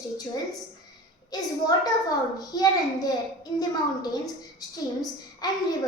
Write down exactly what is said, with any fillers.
rituals is water found here and there in the mountains, streams and rivers.